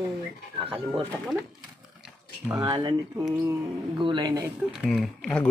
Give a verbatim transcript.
Nakalimutan ko na. Pangalan itong gulay na ito. Hmm. Ah,